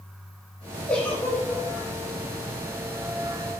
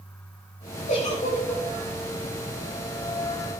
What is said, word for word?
(no speech)